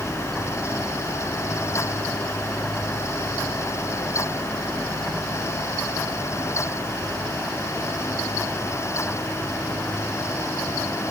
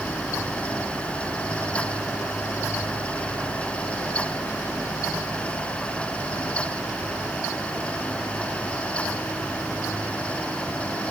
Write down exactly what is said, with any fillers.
(no speech)